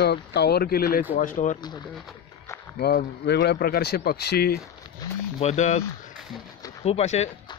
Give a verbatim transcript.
Tower केलेले आहेत, watch tower. वेगवेगळ्या प्रकारचे पक्षी, बदक, खूप असे